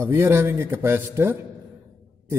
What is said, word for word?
Now we are having a capacitor